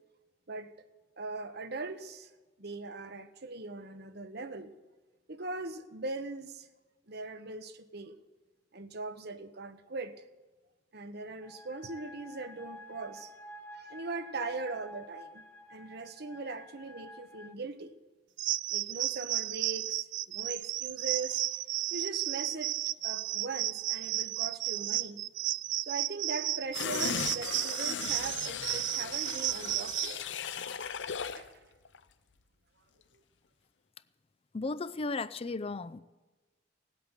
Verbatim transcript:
But uh, adults, they are actually on another level because bills, there are bills to pay, and jobs that you can't quit, and there are responsibilities that don't pause, and you are tired all the time, and resting will actually make you feel guilty. Like no summer breaks, no excuses. You just mess it up once and it will cost you money. So I think that pressure that students have, it, it haven't been unlocked yet. Both of you are actually wrong.